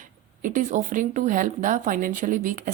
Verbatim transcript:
It is offering to help the financially weak